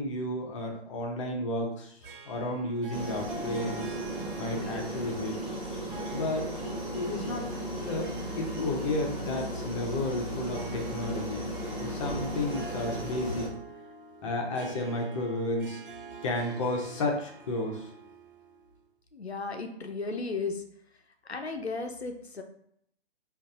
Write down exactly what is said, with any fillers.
your online works around using the appliance might actually build. But it is not uh, it here that's in the world full of technology. Something as basic uh, as a microwave can cause such chaos. Yeah, it really is. And I guess it's